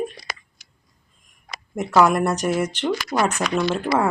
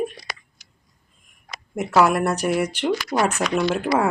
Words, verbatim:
మీరు కాల్ అయినా చేయొచ్చు. వాట్సాప్ నెంబర్కి